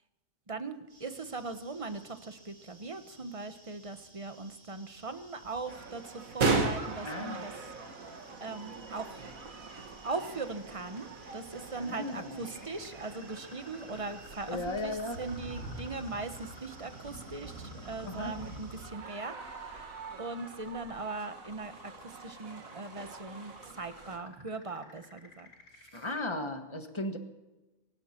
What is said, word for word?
Dann ist es aber so, meine Tochter spielt Klavier zum Beispiel, dass wir uns dann schon auch dazu vorbereiten, dass man das ähm, auch aufführen kann. Das ist dann halt akustisch, also geschrieben oder veröffentlicht ja, ja, ja. sind die Dinge meistens nicht akustisch, äh, sondern mit ein bisschen mehr und sind dann aber in einer akustischen äh, Version zeigbar, hörbar, besser gesagt. Ah, das klingt